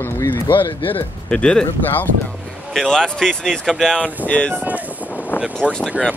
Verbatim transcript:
wheelie, but it did it. It did it. Ripped the house down. Okay, the last piece that needs to come down is the porch that Grandpa